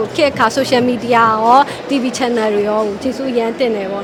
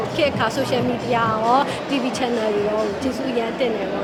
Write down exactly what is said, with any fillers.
ခေတ်အခါ social media ရော T V channel တွေရောကျေးဇူးရမ်းတင်တယ်ပေါ့